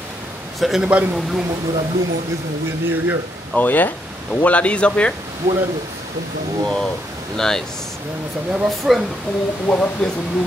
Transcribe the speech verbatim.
So anybody know Bluemont, know that Bluemont is nowhere near here. Oh yeah? The whole of these up here? Whole of these. Whoa, nice. Yeah, so I have a friend who, who have a place in Bluemont.